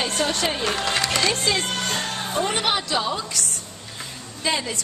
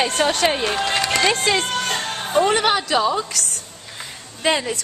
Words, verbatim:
Okay, so I'll show you. This is all of our dogs. Then it's